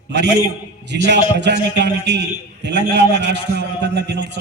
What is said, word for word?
మరియు జిల్లా ప్రజానికానికి తెలంగాణ రాష్ట్ర అవతరణ దినోత్సవం